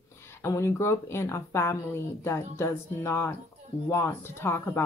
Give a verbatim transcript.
And when you grow up in a family that does not want to talk about